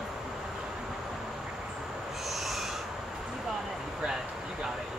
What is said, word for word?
You got it. You got it. You got it.